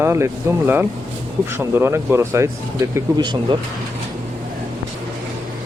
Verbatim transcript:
লাল, একদম লাল, খুব সুন্দর, অনেক বড় সাইজ, দেখতে খুবই সুন্দর।